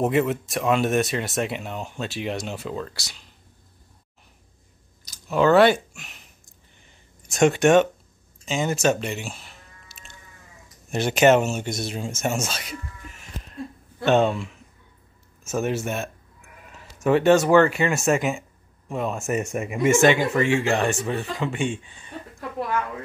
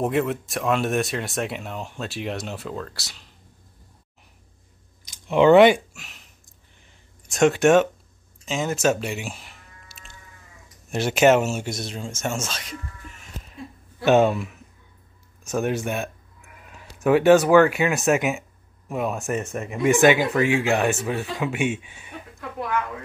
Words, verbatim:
we'll get with, to, onto this here in a second, and I'll let you guys know if it works. Alright, it's hooked up, and it's updating. There's a cow in Lucas's room, it sounds like. um, so there's that. So it does work here in a second. Well, I say a second. It'll be a second for you guys, but it'll be a couple hours.